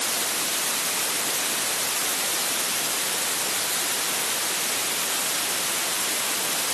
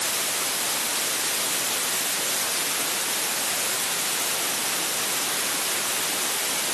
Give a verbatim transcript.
(no speech)